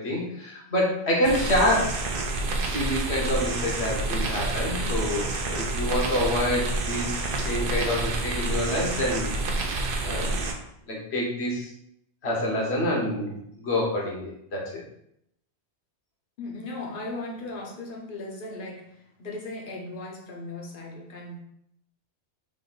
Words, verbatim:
thing. But I can share see these kinds of mistakes as these happen. So if you want to avoid these same kind of mistake in your life, then um, like take this as a lesson and go accordingly. That's it. Mm, no, I want to ask you some listen like there is any advice from your side you can.